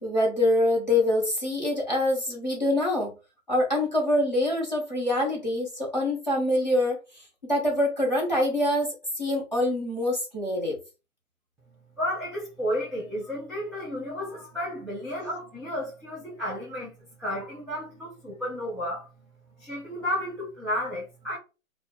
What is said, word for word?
whether they will see it as we do now or uncover layers of reality so unfamiliar that our current ideas seem almost native. Well, it is poetic, isn't it? The universe spent billions of years fusing elements, scattering them through supernova, shaping them into planets, and